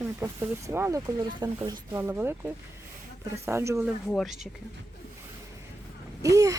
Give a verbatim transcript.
Ми просто висівали, коли рослинка вже ставала великою, пересаджували в горщики. І